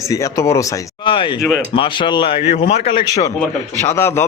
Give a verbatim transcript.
এত বড় সাইজ ভাই, মাশাআল্লাহ। এই হোমার কালেকশন, সাদা